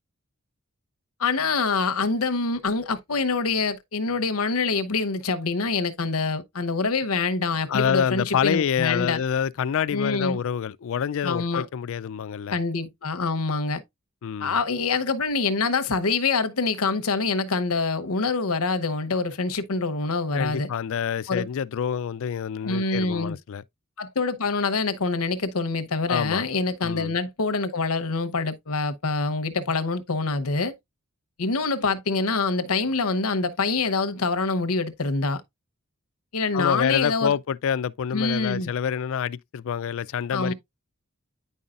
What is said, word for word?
ஆனா, அந்த ம் அங் அப்போ என்னுடைய என்னுடைய மனநிலை எப்படி இருந்துச்சு அப்படின்னா, எனக்கு அந்த அந்த உறவே வேண்டாம். அப்படிப்பட்ட அதாவது ஒரு அந்த ஃப்ரெண்ட்ஷிப் எனக்கு பழைய அதாவது வேண்டாம். அதாவது கண்ணாடி மாரி ம். தான் உறவுகள். உடைஞ்சத ஒட்ட ஆமா. வைக்க முடியாதும்பாங்கல்ல. கண்டிப்பா. ஆமாங்க. அ ம். எ அதுக்கப்புறம் நீ என்னதான் சதையவே அறுத்து நீ காமிச்சாலும், எனக்கு அந்த உணர்வு வராது. உன்ட்ட ஒரு ஃப்ரெண்ட்ஷிப்ன்ற ஒரு உணர்வு வராது. கண்டிப்பா. அந்த ஒரு செஞ்ச துரோகம் வந்து நின்னுகிட்டே இருக்கும் ம். மனசுல. பத்தோட பதினொன்னா தான் எனக்கு உன்ன நினைக்க தோணுமே தவிர, ஆமா. எனக்கு அந்த ம். நட்போட எனக்கு வளரணும், பட ப ப உன்கிட்ட பழகணும்னு தோணாது. இன்னொன்னு பார்த்தீங்கன்னா, அந்த டைம்ல வந்து அந்த பையன் ஏதாவது தவறான முடிவு எடுத்திருந்தா, இல்ல ஆமா. வேற நானே ஏதாவது ஏதோ ஒரு கோவப்பட்டு அந்த பொண்ணு மேல ம். ஏதாவது சில பேர் என்னன்னா அடிச்சிருப்பாங்க. இல்ல சண்ட ஆம். மாரி